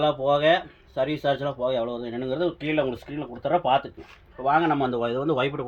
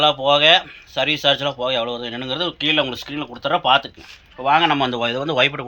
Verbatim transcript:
போக சர்வீஸ் சார்ஜெலாம் போக எவ்வளோ வருது என்னங்கிறது கீழே உங்களுக்கு ஸ்க்ரீனில் கொடுத்துட்றேன் பார்த்துக்குங்க. இப்போ வாங்க நம்ம அந்த இது வந்து வைப்பர்